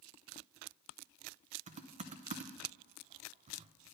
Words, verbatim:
(no speech)